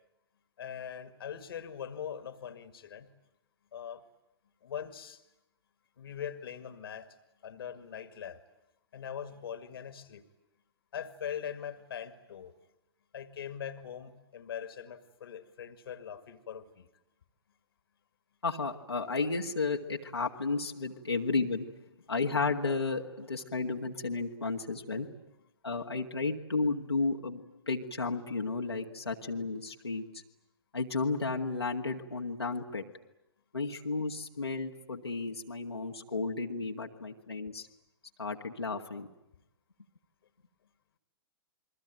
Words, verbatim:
And I will share you one more no, funny incident. Uh, Once we were playing a match under night lamp, and I was bowling and I slipped. I fell and my pant tore. I came back home embarrassed, and my fr- friends were laughing for a week. Haha, uh, I guess uh, it happens with everyone. I had uh, this kind of incident once as well. Uh, I tried to do a big jump, you know, like Sachin in the streets. I jumped and landed on dung pit. My shoes smelled for days. My mom scolded me, but my friends started laughing.